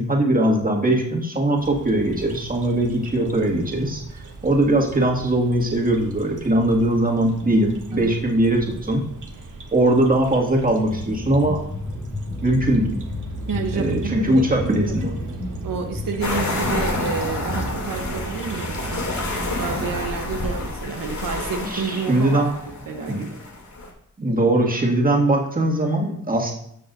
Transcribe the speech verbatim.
Hadi biraz daha beş gün sonra Tokyo'ya geçeriz. Sonra belki Kyoto'ya geçeriz. Orada biraz plansız olmayı seviyoruz böyle. Planladığın zaman değil, beş gün bir yere tuttun. Orada daha fazla kalmak istiyorsun ama mümkün değil. Yani ee, çünkü uçak biletinde. O istediğiniz Şimdiden doğru. Şimdiden baktığın zaman aslında